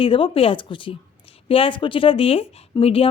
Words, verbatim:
দিয়ে দেবো পেঁয়াজ কুচি। পেঁয়াজ কুচিটা দিয়ে মিডিয়াম